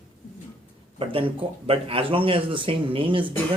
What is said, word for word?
But then, but as long as the same name is given,